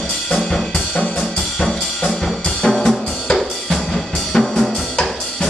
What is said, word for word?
(no speech)